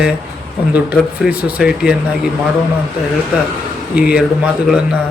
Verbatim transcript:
ಒಂದು drug free ಸೊಸೈಟಿಯನ್ನಾಗಿ ಮಾಡೋಣ ಅಂತ ಹೇಳ್ತಾ ಈ ಎರಡು ಮಾತುಗಳನ್ನು